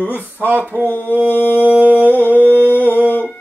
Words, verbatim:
ふるさと